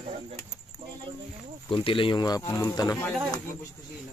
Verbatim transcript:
Kunti lang yung uh, pumunta, no?